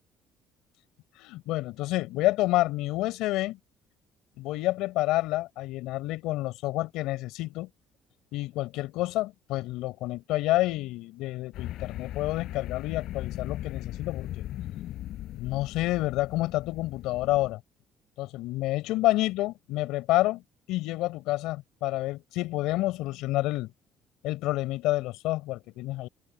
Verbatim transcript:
Bueno, entonces voy a tomar mi U S B, voy a prepararla, a llenarle con los software que necesito y cualquier cosa, pues lo conecto allá y desde tu internet puedo descargarlo y actualizar lo que necesito porque no sé de verdad cómo está tu computadora ahora. Entonces, me echo un bañito, me preparo y llego a tu casa para ver si podemos solucionar el, el problemita de los software que tienes ahí.